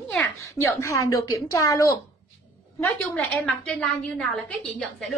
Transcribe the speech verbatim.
nha. Nhận hàng được kiểm tra luôn. Nói chung là em mặc trên line như nào là các chị nhận sẽ được